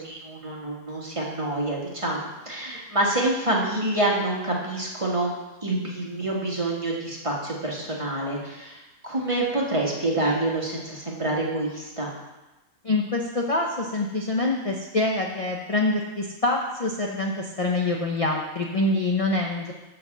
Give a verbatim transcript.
così uno non non si annoia, diciamo. Ma se in famiglia non capiscono il bi il mio bisogno di spazio personale, come potrei spiegarglielo senza sembrare egoista? In questo caso semplicemente spiega che prenderti spazio serve anche a stare meglio con gli altri, quindi non è un